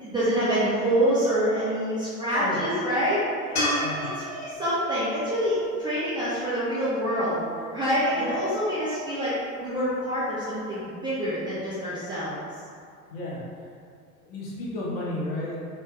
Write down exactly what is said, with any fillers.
It doesn't have any holes or any scratches, right? It's really something. It's really training us for the real world, right? And it also made us feel like we were part of something bigger than just ourselves. You speak of money, right?